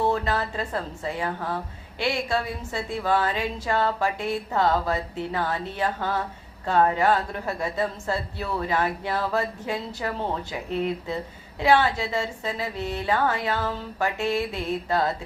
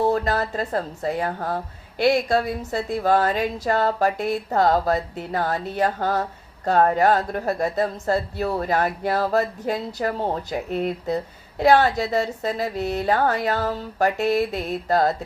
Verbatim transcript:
नात्र संशयः एकविंशतिवारं च पठेत् तावद्दिनानि यः कारागृहगतं सद्यो राज्ञा वध्यं च मोचयेत् राजदर्शनवेलायां पठेदेतात्